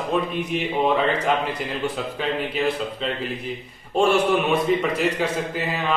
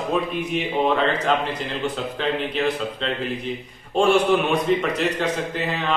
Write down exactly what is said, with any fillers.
Support कीजिए और अगर आपने चैनल को सब्सक्राइब नहीं किया तो सब्सक्राइब कर लीजिए। और दोस्तों नोट्स भी परचेज कर सकते हैं आप।